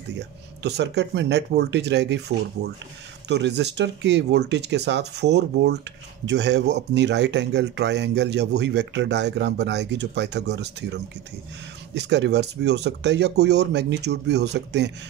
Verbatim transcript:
दिया तो सर्किट में नेट वोल्टेज रह गई फोर वोल्ट। तो रेजिस्टर के वोल्टेज के साथ फोर वोल्ट जो है वो अपनी राइट एंगल ट्रायंगल या वही वेक्टर डायग्राम बनाएगी जो पाइथागोरस थ्योरम की थी। इसका रिवर्स भी हो सकता है या कोई और मैग्नीट्यूड भी हो सकते हैं।